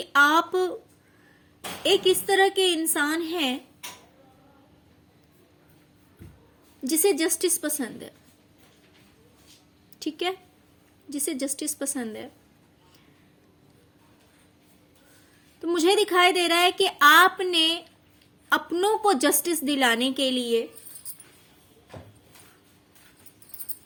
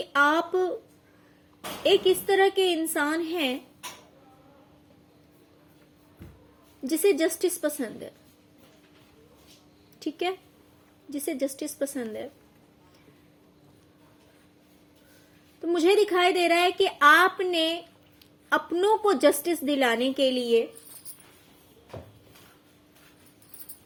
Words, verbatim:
कि आप एक इस तरह के इंसान हैं जिसे जस्टिस पसंद है, ठीक है, जिसे जस्टिस पसंद है। तो मुझे दिखाई दे रहा है कि आपने अपनों को जस्टिस दिलाने के लिए